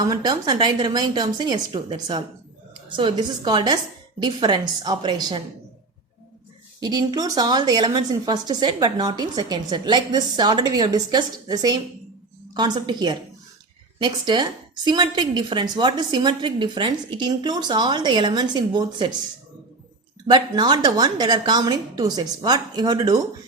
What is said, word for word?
common terms and write the remaining terms in S two. That's all. So this is called as difference operation. It includes all the elements in first set but not in second set. Like this already we have discussed the same concept here. Next, symmetric difference. What is symmetric difference? It includes all the elements in both sets but not the one that are common in two sets. What you have to do?